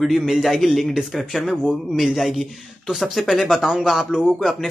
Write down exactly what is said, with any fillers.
Video मिल जाएगी, link description में वो मिल जाएगी। तो सबसे पहले बताऊंगा आप लोगों को अपने